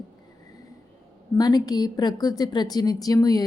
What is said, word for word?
మనకి ప్రకృతి ప్రతినిత్యము